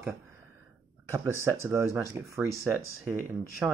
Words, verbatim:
A couple of sets of those, managed to get three sets here in China.